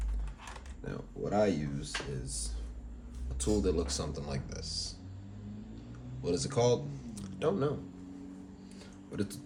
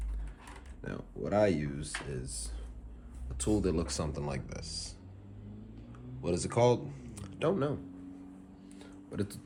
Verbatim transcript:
Now, what I use is a tool that looks something like this. What is it called? Don't know. But it's a